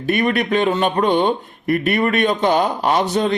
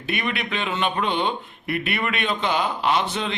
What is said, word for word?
DVD player ఉన్నప్పుడు ఈ DVD యొక్క ఆక్సిలరీ